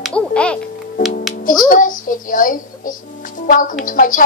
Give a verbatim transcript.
Oh, egg. This Ooh. first video is welcome to my channel.